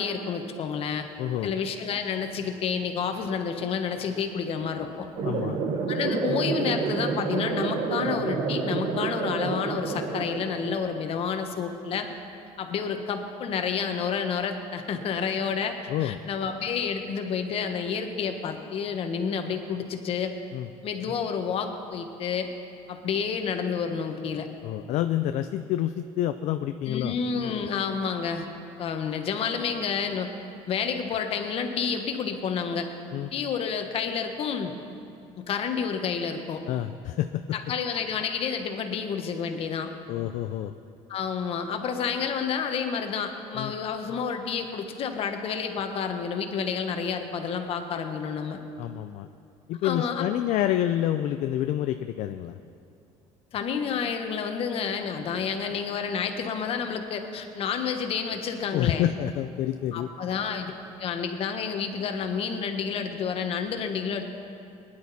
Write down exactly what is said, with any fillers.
இருக்குன்னு வச்சுக்கோங்களேன். ஓஹோ! சில விஷயங்கள நெனச்சுக்கிட்டே, இன்னைக்கு ஆஃபீஸ்ல நடந்த விஷயங்கள நெனச்சுக்கிட்டே குடிக்கிற மாரி இருக்கும். ஆமா. ஆனா, அந்த ஓய்வு நேரத்தில தான் பார்த்தீங்கன்னா, நமக்கான ஒரு டீ, நமக்கான ஒரு அளவான ஒரு சர்க்கரையில, நல்ல ஒரு மிதமான சூட்ல, அப்படியே ஒரு கப்பு நெறைய நொர நொர நெறையோட ஓ! நம்ம அப்படியே எடுத்துட்டு போயிட்டு, அந்த இயற்கைய பார்த்துட்டு நான் நின்னு அப்படியே குடிச்சுட்டு, ம். மெதுவா ஒரு வாக் போயிட்டு, அப்படியே நடந்து வரணும் கீழ. ஓ! அதாவது இந்த ரசித்து, ருசித்து அப்பதான் குடிப்பீங்களோ? ம். ஆமாங்க. அ நிஜமாலுமேங்க நொ வேலைக்கு போற டைம்லலாம் டீ எப்படி குடிப்போம் நாங்க? ம். டீ ஒரு கையில இருக்கும், கரண்டி ஒரு கையில இருக்கும். ஆ. தக்காளி, வெங்காயத்த வணக்கிட்டே இந்த பக்கம் டீ குடிச்சுக்க வேண்டியதான். ஓஹோஹோ! ஆமா. அப்புறம் சாயங்காலம் வந்தா அதே மாரி தான். ம ம். அவசரமா ஒரு டீய குடிச்சுட்டு, அப்புறம் அடுத்த வேலைய பார்க்க ஆரம்பிக்கணும். வீட்டு வேலைகள் நெறையா இருக்கும். அதெல்லாம் பார்க்க ஆரம்பிக்கணும் நம்ம. ஆமாமா. இப்ப இந்த ஆமா. அப் சனி, ஞாயிறுகள்ல உங்களுக்கு இந்த விடுமுறை கிடைக்காதுங்களா? சனி, ஞாயிறுகள வந்துங்க, அதான் ஏங்க நீங்க வேற ஞாயித்துக்கிழம தான் நம்மளுக்கு நான்வெஜ் டேன்னு வச்சிருக்காங்களே! சரி, சரி. அப்பதான் இது அன்னைக்கு தாங்க எங்க வீட்டுக்காரர் நான் மீன் ரெண்டு கிலோ எடுத்துட்டு வரேன், நண்டு ரெண்டு கிலோ எடுத்துட்டு